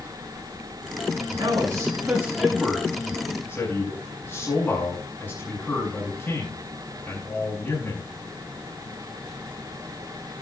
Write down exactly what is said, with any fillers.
Alice, Prince Edward, said he, so loud as to be heard by the king and all near him.